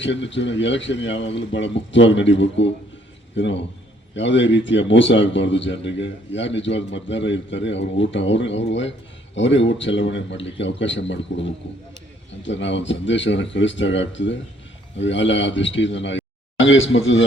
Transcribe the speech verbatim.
Election ಯಾವಾಗಲೂ ಬಹಳ ಮುಕ್ತವಾಗಿ ನಡಿಬೇಕು. ಏನೋ ಯಾವುದೇ ರೀತಿಯ ಮೋಸ ಆಗಬಾರ್ದು ಜನರಿಗೆ. ಯಾರು ನಿಜವಾದ ಮತದಾರ ಇರ್ತಾರೆ ಅವ್ರ ಓಟ್ ಅವ್ರ ಅವ್ರ ಅವರೇ ಓಟ್ ಚಲಾವಣೆ ಮಾಡಲಿಕ್ಕೆ ಅವಕಾಶ ಮಾಡಿಕೊಡ್ಬೇಕು ಅಂತ ನಾವೊಂದು ಸಂದೇಶವನ್ನು ಕಳಿಸಿದಾಗ ಆಗ್ತದೆ. ನಾವು ಯಾವ ಆ ದೃಷ್ಟಿಯಿಂದ ನಾವು ಕಾಂಗ್ರೆಸ್ ಮತದಾರ